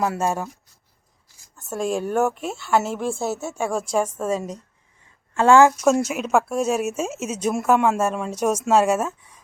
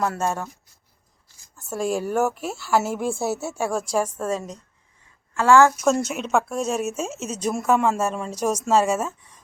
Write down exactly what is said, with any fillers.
మందారం. అసలు ఎల్లోకి హనీ బీస్ అయితే తెగ వచ్చేస్తుందండి. అలా కొంచెం ఇటు పక్కకు జరిగితే ఇది జుమ్కా మందారం అండి, చూస్తున్నారు కదా.